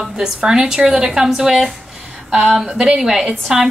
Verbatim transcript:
this furniture that it comes with. Um, but anyway, it's time